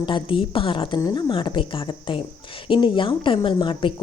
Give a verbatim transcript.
ದೀಪಾರಾಧನೆನ ಮಾಡಬೇಕಾಗತ್ತೆ. ಇನ್ನು ಯಾವ ಟೈಮಲ್ಲಿ ಮಾಡಬೇಕು